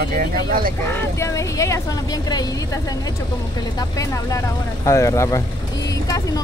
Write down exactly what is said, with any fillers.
Tía Mejía, ellas son bien creíditas, se han hecho como que les da pena hablar ahora. Ah, de verdad, pues. Y casi no